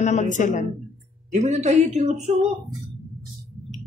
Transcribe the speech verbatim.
na magselan. Ibu na tayo iti utso.